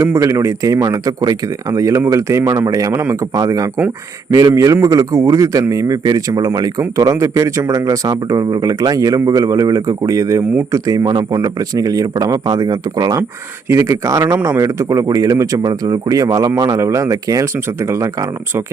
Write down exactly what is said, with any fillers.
எலும்புகளினுடைய தேய்மானத்தை குறைக்குது. அந்த எலும்புகள் தேய்மானம் அடையாமல் நமக்கு பாதுகாக்கும். மேலும் எலும்புகளுக்கு உறுதித்தன்மையுமே பேரிச்சம்பழம் அளிக்கும். தொடர்ந்து பேரிச்சம்பழங்களை சாப்பிட்டு வருபவர்களுக்கெல்லாம் எலும்புகள் வலுவிழக்கக்கூடியது, மூட்டு தேய்மானம் போன்ற பிரச்சனைகள் ஏற்படாமல் பாதுகாத்துக் கொள்ளலாம். இதுக்கு காரணம் நாம் எடுத்துக்கொள்ளக்கூடிய எலுமிச்சம்பழத்தில் இருக்கக்கூடிய வளமான அளவில் அந்த கால்சியம் சத்துக்கள் தான் காரணம். ஸோ